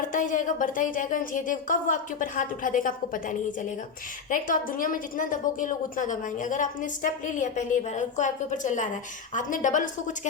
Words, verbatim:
बढ़ता ही जाएगा बढ़ता ही जाएगा, जयदेव कब वो आपके ऊपर हाथ उठा देगा आपको पता नहीं चलेगा, राइट। तो आप दुनिया में जितना दबोगे लोग उतना दबाएंगे। अगर आपने स्टेप ले लिया पहली बार, उसको आपके ऊपर चला रहा है, आपने डबल उसको कुछ